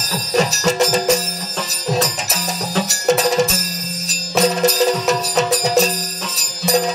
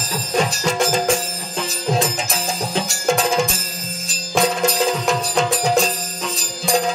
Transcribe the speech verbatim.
(no speech)